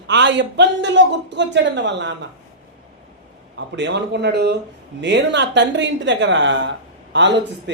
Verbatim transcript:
ఆ ఇబ్బందిలో గుర్తుకొచ్చాడన్న వాళ్ళ నాన్న. అప్పుడు ఏమనుకున్నాడు, నేను నా తండ్రి ఇంటి దగ్గర ఆలోచిస్తే